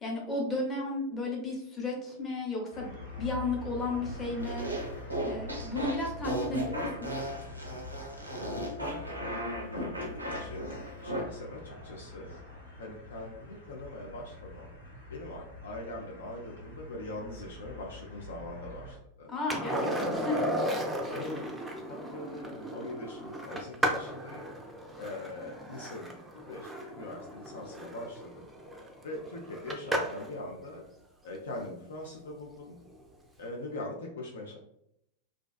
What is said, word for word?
Yani, o dönem böyle bir süreç mi yoksa b bir anlık olan bir şey mi? Eee, bunu biraz tahmin edebilir misin? Yani, şahsen açıkçası, hani, kendimi tanımaya başlamam, benim a ailemden ayrıldığımda, böyle, yalnız yaşamaya başladığım zamanda başladı. A! Gerçekten mi? on yaşında, on sekiz yaşındayım. Eee, lise bitti, üniversite lisansıma başladım ve Türkiye'de yaşarken bir anda, eee, kendimi Fransa'da buldum, eee, ve bir anda tek başıma yaşa